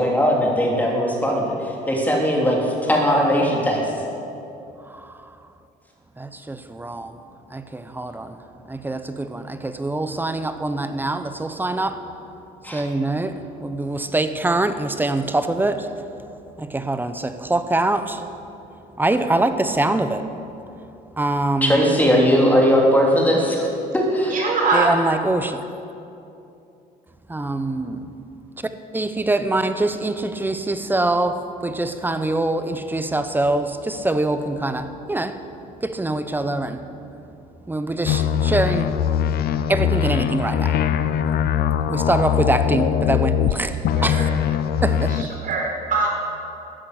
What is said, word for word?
Element, they never responded. They sent me like ten automation texts. That's just wrong. Okay, hold on. Okay, that's a good one. Okay, so we're all signing up on that now. Let's all sign up. So, you know, we'll, we'll stay current and we'll stay on top of it. Okay, hold on. So, clock out. I I like the sound of it. Um, Tracy, are you are you on board for this? Yeah. Yeah, I'm like, oh shit. Um, Tracy, if you don't mind, just introduce yourself. We just kind of we all introduce ourselves, just so we all can kind of, you know, get to know each other, and we're, we're just sharing everything and anything right now. We started off with acting, but that went.